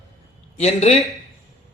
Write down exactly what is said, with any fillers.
என்று